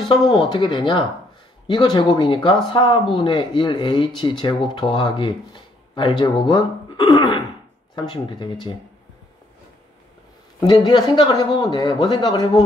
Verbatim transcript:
써보면 어떻게 되냐? 이거 제곱이니까 사분의 일 에이치 제곱 더하기 R제곱은 삼십 이렇게 되겠지. 근데 네가 생각을 해보면 돼. 뭐 생각을 해보면